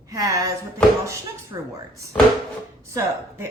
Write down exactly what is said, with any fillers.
has what they call Schnucks rewards. So they